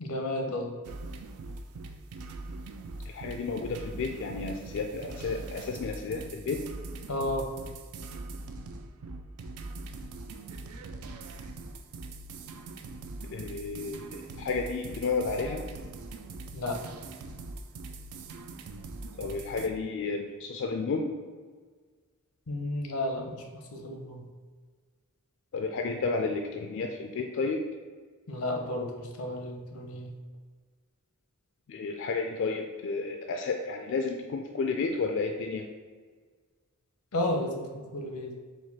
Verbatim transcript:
جماد اه. الحاجة دي موجودة في البيت، يعني أساسيات أساس, أساس من أساسيات البيت. اه. إيه، الحاجة دي بنقعد عليها؟ لا. طب الحاجة دي مخصوصة للنوم؟ مم، لا لا مش مخصوص للنوم. طب الحاجة دي تبع للإلكترونيات في البيت طيب؟ لا برضه مش تبع الإلكترونية. إيه، الحاجة دي طيب آه، أساس يعني لازم تكون في كل بيت ولا إيه الدنيا؟ اه لازم تكون في كل بيت.